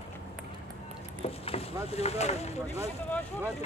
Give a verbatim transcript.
Два-три удара. Два-три.